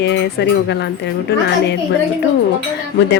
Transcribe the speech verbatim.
ಸರಿ ಹೋಗಲ್ಲ ಅಂತ ಹೇಳ್ಬಿಟ್ಟು ನಾನೇ ಬಂದ್ಬಿಟ್ಟು ಮುದ್ದೆ